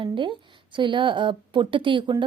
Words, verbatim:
అండి. సో ఇలా పొట్టు తీయకుండా